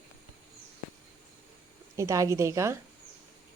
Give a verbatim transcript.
ಇದಾಗಿದೆ ಈಗ.